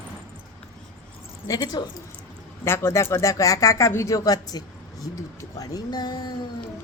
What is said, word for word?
দেখেছো, দেখো দেখো দেখো একা একা ভিডিও করছে, ভিডিও তো পারি না।